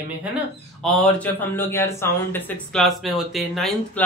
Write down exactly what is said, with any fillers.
में, है ना। और जब हम लोग यार साउंड सिक्स क्लास में होते हैं, नाइन्थ क्लास